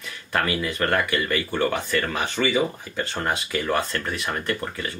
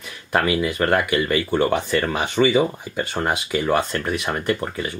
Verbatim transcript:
También es verdad que el vehículo va a hacer más ruido. Hay personas que lo hacen precisamente porque les